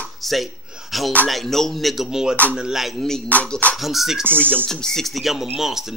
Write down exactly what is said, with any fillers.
Say, I don't like no nigga more than to like me, nigga. I'm six three, I'm two sixty, I'm a monster.